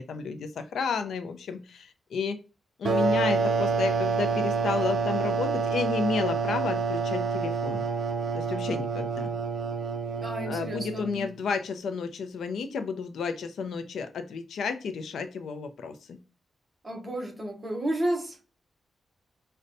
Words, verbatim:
там люди с охраной, в общем. И у меня это просто я когда перестала там работать, я не имела права отключать телефон. То есть вообще никогда. А, А, будет он интересно. мне в два часа ночи звонить, я буду в два часа ночи отвечать и решать его вопросы. О боже ты мой, какой ужас!